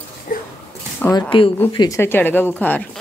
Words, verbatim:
और पीहू को फिर से चढ़ गया बुखार।